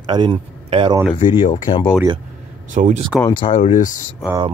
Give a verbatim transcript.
I didn't add on a video of Cambodia. So we're just going to title this um,